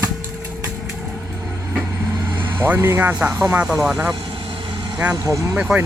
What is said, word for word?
ขอให้มีงานสระเข้ามาตลอดนะครับงานผมไม่ค่อย